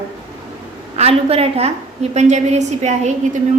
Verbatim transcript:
आलू पराठा ही Punjabi recipe आहे, ही तुम्ही